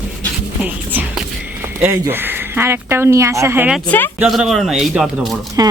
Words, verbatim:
এই যে আর একটাও নিয়ে আসা হয়ে গেছে। যতটা বড় না, এইটা অতটা বড়।